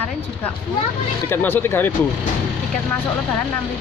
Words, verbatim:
Kemarin juga full. Tiket masuk tiga ribu. Tiket masuk lebaran enam ribu.